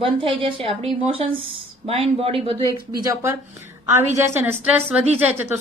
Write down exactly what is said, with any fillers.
બંધ થઈ જશે, આપણી ઇમોશન્સ, માઇન્ડ, બોડી બધું એકબીજા ઉપર આવી જાય છે અને સ્ટ્રેસ વધી જાય છે. તો